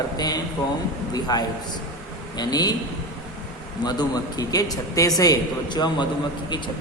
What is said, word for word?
करते हैं फ्रॉम बीहाइव्स, यानी मधुमक्खी के छत्ते से। तो बच्चों मधुमक्खी के छत्ते